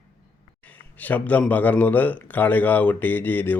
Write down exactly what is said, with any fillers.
ശബ്ദം പകർന്നത് Kalikavu T G